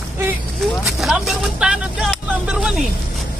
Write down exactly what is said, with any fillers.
Eh, number one tanod ka. Number one eh.